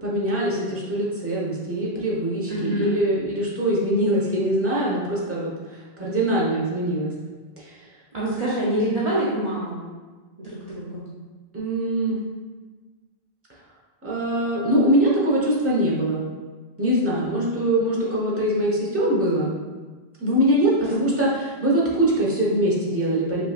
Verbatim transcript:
Поменялись эти, что ли, ценности или привычки, Мгм. или или что изменилось, я не знаю, но просто вот кардинально изменилось. А вот скажи, они ревновали к маму друг к другу? М. Э, ну, у меня такого чувства не было. Не знаю, может, у может, у кого-то из моих сестер было, но у меня нет, потому что мы вот кучкой всё вместе делали, пони